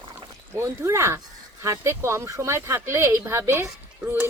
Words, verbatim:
বন্ধুরা, হাতে কম সময় থাকলে এইভাবে রুই